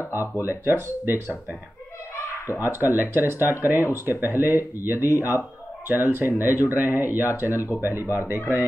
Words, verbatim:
आप वो लेक्चर्स देख सकते हैं। तो आज का लेक्चर स्टार्ट करें उसके पहले यदि आप चैनल से नए जुड़ रहे हैं या चैनल को पहली बार देख रहे हैं